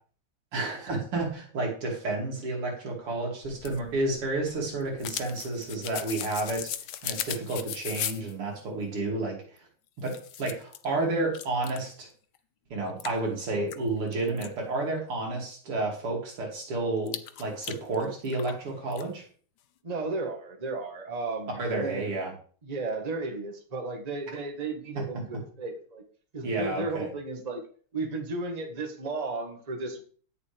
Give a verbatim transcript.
like defends the electoral college system, or is or is the sort of consensus is that we have it and it's difficult to change and that's what we do? Like, but like, are there honest, you know, I wouldn't say legitimate, but are there honest uh, folks that still like support the electoral college? No, there are, there are. Um, are there? They, yeah. Yeah, they're idiots, but like they they they mean it in good faith. Like, yeah, their, their okay. whole thing is like, we've been doing it this long for this